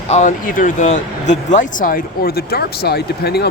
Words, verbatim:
on either the, the light side or the dark side, depending on